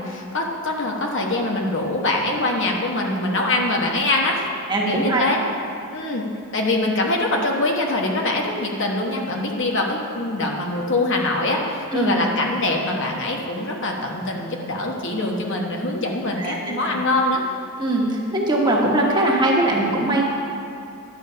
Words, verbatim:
có có có thời gian là mình rủ bạn ấy qua nhà của mình mình nấu ăn và bạn ấy ăn á, kiểu như thế. Ừ. Tại vì mình cảm thấy rất là trân quý cho thời điểm đó bạn ấy rất nhiệt tình luôn nha. Bạn biết đi vào cái đợt mà mùa thu Hà Nội á, ừ. và là cảnh đẹp và bạn ấy cũng rất là tận tình giúp đỡ chỉ đường cho mình, rồi hướng dẫn mình các món ăn ngon đó. Ừ. Nói chung là cũng là khá là hay với bạn, cũng may